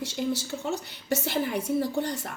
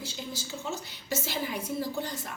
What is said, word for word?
مفيش اي مشاكل خالص، بس احنا عايزين ناكلها ساقعه.